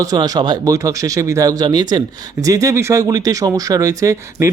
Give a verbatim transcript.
আলোচনা সভায় বৈঠক শেষে বিধায়ক জানিয়েছেন যে যে বিষয়গুলিতে সমস্যা রয়েছে